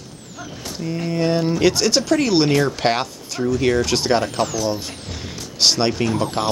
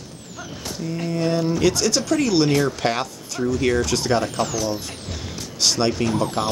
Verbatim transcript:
And it's it's a pretty linear path through here. It's just got a couple of sniping Bakala